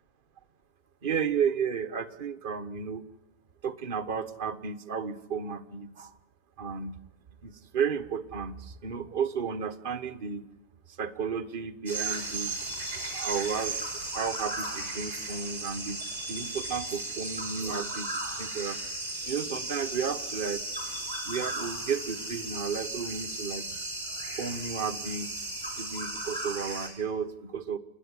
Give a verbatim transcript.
Yeah, yeah, yeah. I think um, you know, talking about habits, how we form habits, and it's very important. You know, also understanding the psychology behind it, how how, how habits is being formed, and the, the importance of forming new habits, things like that. You know, sometimes we have to like we have we get to a stage in our life where we need to like form new habits, maybe because of our health, because of